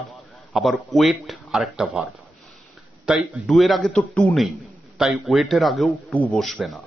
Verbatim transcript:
আবার ওয়েট আরেকটা ভার্ব। তাই ডু এর আগে তো টু নেই, তাই ওয়েটের আগেও টু বসবে না।